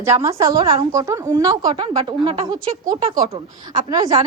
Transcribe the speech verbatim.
জামা salwar Aarong cotton, Unnao cotton, but উন্নাটা হচ্ছে কোটা কটন। আপনারা জানেন